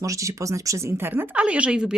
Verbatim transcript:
możecie się poznać przez internet, ale jeżeli wybieracie